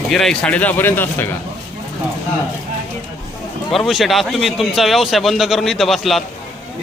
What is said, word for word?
गिराईक साडे दहा पर्यंत असतं का? प्रभू शेठ, आज तुम्ही तुमचा व्यवसाय बंद करून इथं बसलात,